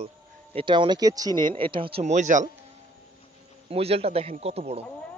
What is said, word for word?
এটা অনেকে চিনেন, এটা হচ্ছে মৈজাল। মৈজালটা দেখেন কত বড়।